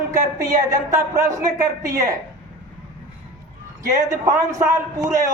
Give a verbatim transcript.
करती है, जनता प्रश्न करती है कि यदि पांच साल पूरे